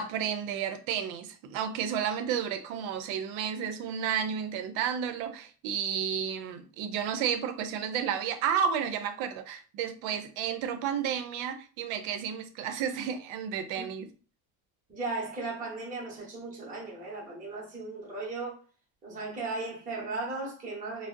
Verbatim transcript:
aprender tenis, aunque solamente duré como seis meses, un año intentándolo y, y yo no sé, por cuestiones de la vida, ah, bueno, ya me acuerdo, después entró pandemia y me quedé sin mis clases de, de tenis. Ya, es que la pandemia nos ha hecho mucho daño, ¿eh? La pandemia ha sido un rollo, nos han quedado ahí encerrados, que madre